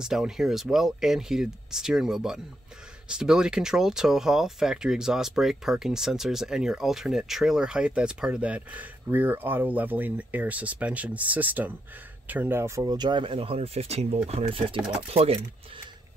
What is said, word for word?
down here as well, and heated steering wheel button. Stability control, tow haul, factory exhaust brake, parking sensors, and your alternate trailer height. That's part of that rear auto leveling air suspension system. Turned out four-wheel drive and one hundred fifteen volt, one hundred fifty watt plug-in.